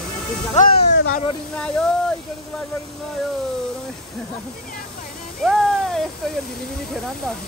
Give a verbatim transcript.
बाटो डिङ्गमा आयो इटोडीको बाटो डिङ्गमा आयो रमेश ओ यस्तो यो झिलिमिली थिएन नि त